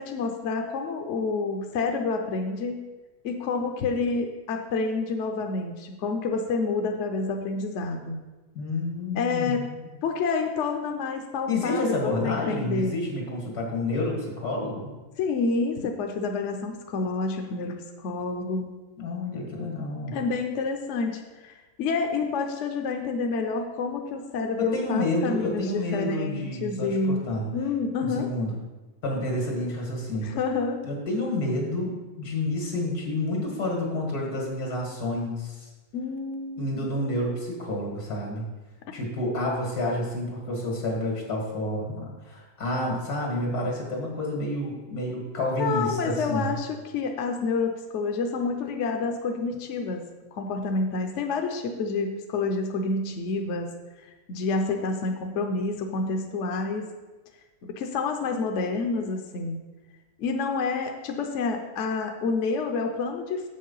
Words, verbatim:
te mostrar como o cérebro aprende e como que ele aprende novamente, como que você muda através do aprendizado. Hum. É, porque aí torna mais palpável. Existe essa abordagem? Existe me consultar com um neuropsicólogo? Sim, você pode fazer avaliação psicológica com o neuropsicólogo. Oh, que legal. É bem interessante. E, é, e pode te ajudar a entender melhor como que o cérebro faz medo, caminhos eu tenho diferentes. Medo de, só te cortando, hum, um uh-huh. segundo, para não perder essa linha de raciocínio. Uh-huh. Eu tenho medo de me sentir muito fora do controle das minhas ações hum. indo no neuropsicólogo, sabe? Tipo, ah, você age assim porque o seu cérebro é de tal forma. Ah, sabe? Me parece até uma coisa meio, meio calvinista. Não, mas assim. Eu acho que as neuropsicologias são muito ligadas às cognitivas, comportamentais. Tem vários tipos de psicologias cognitivas, de aceitação e compromisso, contextuais, que são as mais modernas, assim. E não é, tipo assim, a, a, o neuro é o plano de